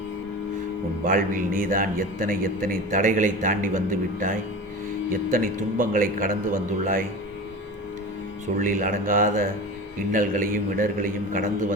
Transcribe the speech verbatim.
உன் வாழ்வில் நீதான் எத்தனை எத்தனை தடைகளை தாண்டி வந்து விட்டாய், எத்தனை துன்பங்களை கடந்து வந்துள்ளாய். சொல்லில் அடங்காத இன்னல்களையும் இடர்களையும் கடந்து